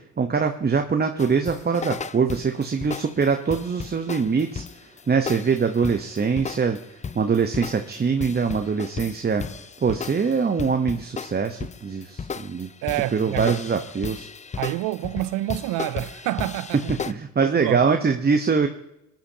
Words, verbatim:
é um cara já por natureza fora da curva, você conseguiu superar todos os seus limites, né? Você vê da adolescência, uma adolescência tímida, uma adolescência... Pô, você é um homem de sucesso, de, de é, superou é, vários é. desafios. Aí eu vou, vou começar a me emocionar já. Mas legal, Bom, antes disso...